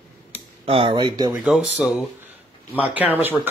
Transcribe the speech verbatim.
All right, there we go. So my cameras were